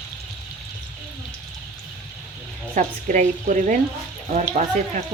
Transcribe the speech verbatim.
Subscribe করবেন, আমার পাশে থাকুন।